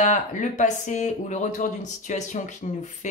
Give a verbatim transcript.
Le passé ou le retour d'une situation qui nous fait